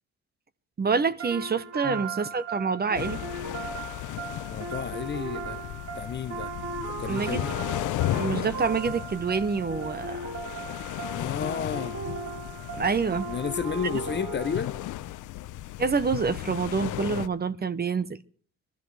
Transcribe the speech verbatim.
بقولك ايه، شفت المسلسل بتاع موضوع عائلي؟ موضوع عائلي ده بتاع مين ده؟ فكرني كده. ماجد. مش ده بتاع ماجد الكدواني و اه، ايوه. ده نزل منه جزئين تقريبا. كذا جزء في رمضان، كل رمضان كان بينزل.